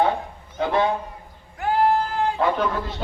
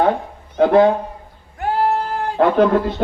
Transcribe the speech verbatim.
এবং অচল প্রতিষ্ঠা